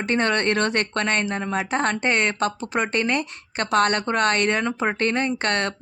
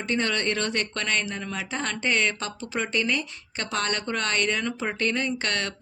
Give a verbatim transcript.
Protein ఈరోజు ఎక్కువనే అయిందనమాట. అంటే పప్పు ప్రోటీనే, ఇంకా పాలకూర ఐరన్ ప్రోటీన్, ఇంకా